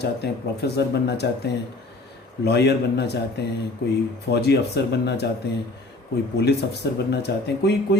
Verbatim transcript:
चाहते हैं, प्रोफेसर बनना चाहते हैं, लॉयर बनना चाहते हैं, कोई फौजी अफसर बनना चाहते हैं, कोई पुलिस अफसर बनना चाहते हैं, कोई कोई